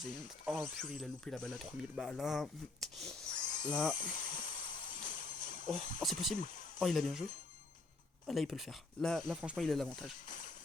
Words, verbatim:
Oh purée, il a loupé la balle à trois mille. Bah là... Là... Oh, oh c'est possible. Oh, il a bien joué. Ah, là, il peut le faire. Là, là franchement, il a l'avantage.